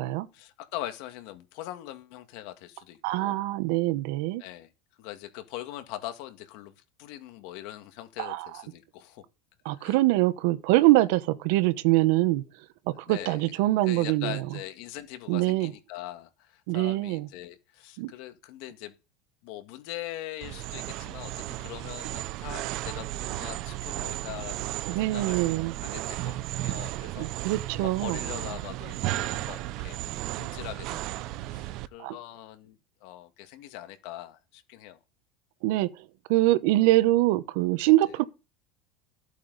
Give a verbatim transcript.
가요? 아까 말씀하신 그 뭐 포상금 형태가 될 수도 있고 아 네네. 예. 그러니까 이제 그 벌금을 받아서 인제 글로 뿌리는 뭐 이런 형태가 될 수도 있고. 아 그러네요. 그 벌금 받아서 그릴을 주면은 어 그것도 네. 아주 좋은 그 약간 방법이네요. 인제 인센티브가 네. 생기니까 사람이 네. 인제 음. 그래 근데 인제 뭐 문제일 수도 있겠지만 어쨌든 그러면은 '살 내가 그동안 지켜온 거냐.'라는 그런 생각을 네네. 하게 될 것 같고요. 그래서 막 그렇죠. 버리려다가도 인제 더 이렇게 손질하게 되고 그런 어 게 생기지 않을까 싶긴 해요. 네. 그 일례로 그 네. 싱가포르